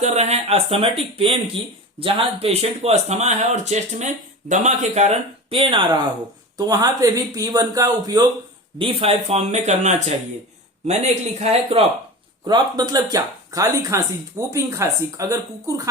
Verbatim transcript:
कर रहे हैं अस्थमेटिक पेन की, जहां पेशेंट को अस्थमा है और चेस्ट में दमा के कारण पेन आ रहा हो, तो वहां पे भी पी वन का उपयोग डी फाइव फॉर्म में करना चाहिए। मैंने एक लिखा है क्रॉप। क्रॉप मतलब क्या? खाली खांसी, वूपिंग खांसी। अगर कुकुर